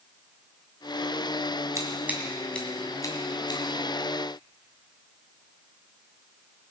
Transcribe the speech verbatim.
(no speech)